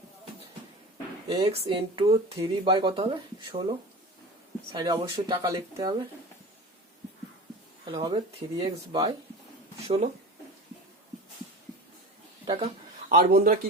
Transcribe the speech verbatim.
X into three by কত হবে ষোলো, সাইডে অবশ্যই টাকা লিখতে হবে, তাহলে হবে থ্রি এক্স বাই ষোলো টাকা। আর বন্ধুরা কি